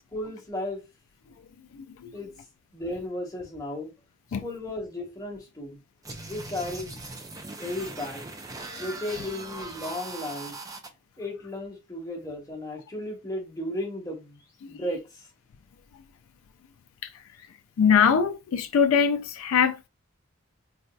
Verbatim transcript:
School's life, it's then versus now. School was different too. We carried heavy bags, waited in long lines, ate lunch together, and actually played during the breaks. Now students have